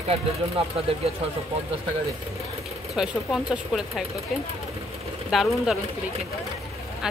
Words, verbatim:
কার্ডের জন্য আপনাদেরকে ছয়শো পঞ্চাশ টাকা দিচ্ছি। ছয়শো পঞ্চাশ করে থাকবে। ওকে, দারুণ দারুণ ফ্রি কিন্তু।